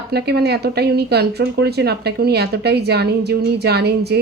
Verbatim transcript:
আপনাকে মানে এতটাই উনি কন্ট্রোল করেছেন, আপনাকে উনি এতটাই জানেন যে উনি জানেন যে